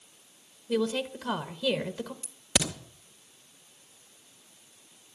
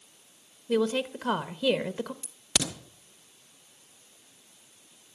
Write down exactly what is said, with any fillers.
We will take the car here at the co-